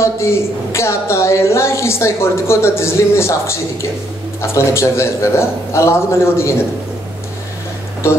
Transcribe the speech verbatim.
ότι κατά ελάχιστα η χωρητικότητα της λίμνης αυξήθηκε. Αυτό είναι ψευδές βέβαια, αλλά να δούμε λίγο τι γίνεται. Το